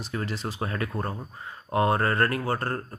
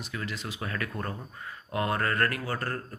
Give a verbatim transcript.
उसकी वजह से उसको हेडेक हो रहा हो, और रनिंग वाटर